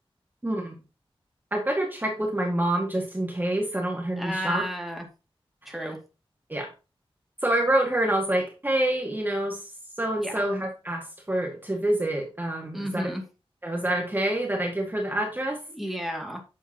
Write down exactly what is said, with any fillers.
Hmm. I better check with my mom just in case. I don't want her to be shocked. Ah, true. Yeah. So I wrote her and I was like, "Hey, you know, so and Yeah. so have asked for to visit. Um, is that Mhm. is that okay that I give her the address?" Yeah.